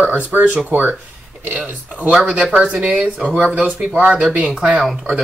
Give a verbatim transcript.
or spiritual court, is whoever that person is or whoever those people are, they're being clowned or they're